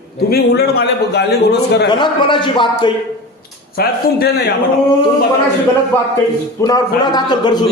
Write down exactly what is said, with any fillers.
तुम्ही उलट मला गाली गोलस कर गलत मनाची बात काही साहेब तुम थे नहीं तुम मनाची गलत बात काही पुन्हा पुन्हा दाखल कर